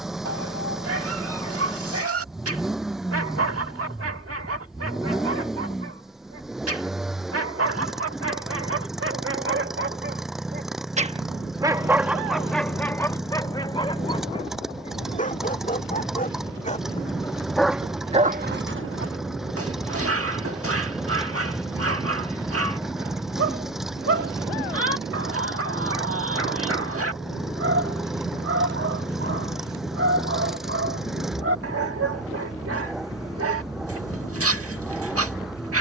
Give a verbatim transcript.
(no speech)